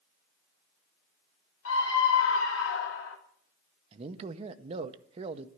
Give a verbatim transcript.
An incoherent note heralded